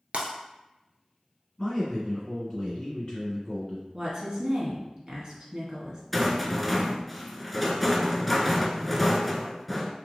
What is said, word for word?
My opinion, old lady, returned the golden. "What's his name?" asked Nicholas.